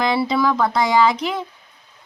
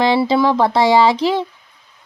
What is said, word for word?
comment में बताया कि